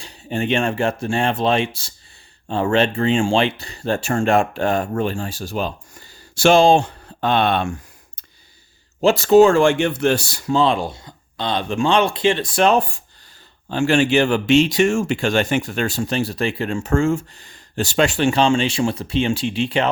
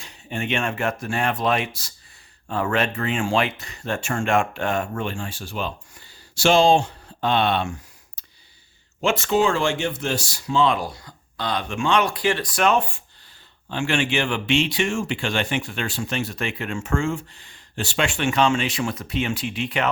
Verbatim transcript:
And again, I've got the nav lights, uh, red, green, and white. That turned out uh, really nice as well. So, um, what score do I give this model? Uh, the model kit itself, I'm going to give a B to, because I think that there's some things that they could improve, especially in combination with the P M T decal.